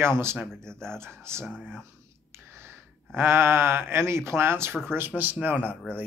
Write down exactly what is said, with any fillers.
I almost never did that. So, yeah. Uh, any plans for Christmas? No, not really.